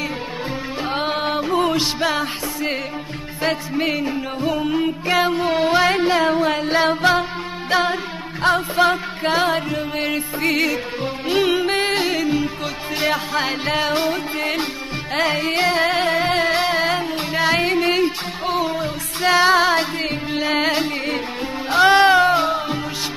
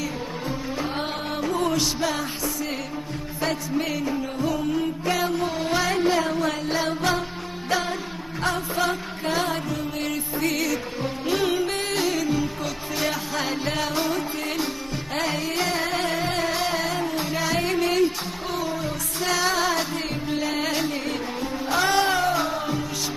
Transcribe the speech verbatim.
آه مش بحسب فات منهم كام ولا ولا بقدر افكر غير فيك من كتر حلاوة الايام ونعيمي وسعد بلالي.